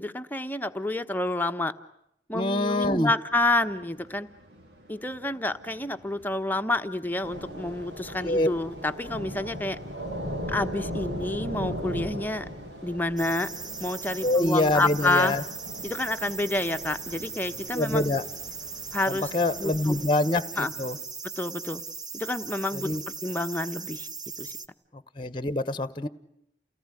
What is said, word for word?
Itu kan kayaknya nggak perlu ya terlalu lama. Mmm. Memintakan gitu kan, itu kan nggak kayaknya nggak perlu terlalu lama gitu ya untuk memutuskan Oke. itu. Tapi kalau misalnya kayak, habis ini mau kuliahnya di mana, mau cari peluang Iya, beda apa, ya. itu kan akan beda ya, Kak. Jadi kayak kita Iya memang beda. harus Dampaknya lebih butuh banyak heeh, gitu. betul betul. Itu kan memang butuh Jadi pertimbangan lebih gitu sih, Kak. Oke, jadi batas waktunya